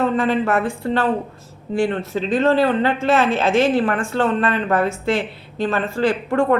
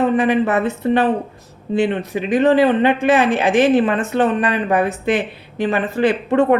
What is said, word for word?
ఉన్నానని భావిస్తున్నావు. నేను షిరిడీలోనే ఉన్నట్లే అని అదే నీ మనసులో ఉన్నానని భావిస్తే నీ మనసులో ఎప్పుడు కూడా